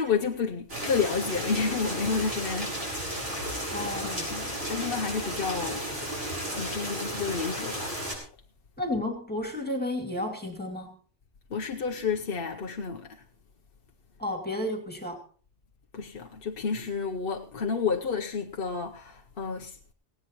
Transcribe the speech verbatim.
我就不理不了解了，因为我没有那边，嗯，但是呢还是比较以中文为主吧。那你们博士这边也要评分吗？博士就是写博士论文。哦，别的就不需要。不需要，就平时我可能我做的是一个呃